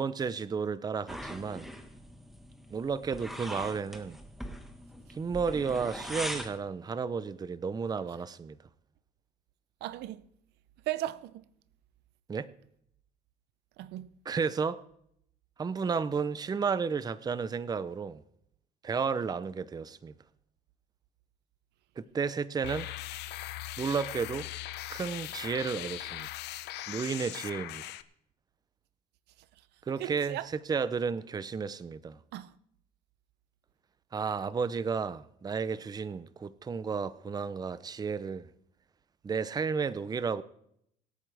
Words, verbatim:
두 번째 지도를 따라갔지만 놀랍게도 그 마을에는 흰머리와 수염이 자란 할아버지들이 너무나 많았습니다. 아니 왜 자꾸 예? 아니 그래서 한 분 한 분 실마리를 잡자는 생각으로 대화를 나누게 되었습니다. 그때 셋째는 놀랍게도 큰 지혜를 얻었습니다. 노인의 지혜입니다. 그렇게 끝이야? 셋째 아들은 결심했습니다. 아, 아버지가 나에게 주신 고통과 고난과 지혜를 내 삶의 녹이라고